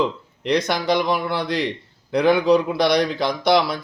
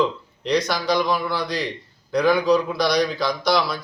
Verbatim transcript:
ఏ సంకల్పం అది నెరవేరాలని కోరుకుంటారు. అలాగే మీకు అంతా మంచి